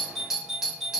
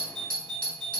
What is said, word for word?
(no speech)